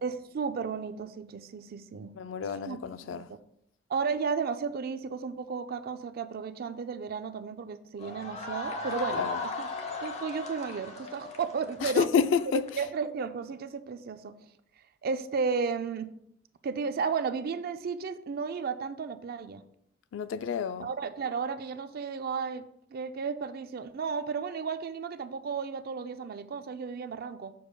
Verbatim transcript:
Es súper bonito, sí, che, sí, sí, sí. Me muero de ganas de Súper conocer. bonito. Ahora ya es demasiado turístico, es un poco caca, o sea que aprovecha antes del verano también porque se llena demasiado. Pero bueno, Claro. es que tú, tú- yo soy mayor, tú estás joven, pero eh, es precioso, Sitges es precioso. Este, mm, ¿qué te iba a decir? Ah, bueno, viviendo en Sitges no iba tanto a la playa. No te creo. Ahora, claro, ahora que ya no estoy, digo, ay, qué, qué desperdicio. No, pero bueno, igual que en Lima, que tampoco iba todos los días a Malecón, o sea, yo vivía en Barranco.